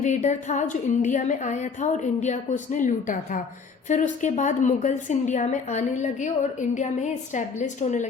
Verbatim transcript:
Invader था जो India में आया था और इंडिया को उसने लूटा था। फिर उसके बाद मुगल्स इंडिया में आने लगे और इंडिया में इस्टेब्लिश्ड होने लगे।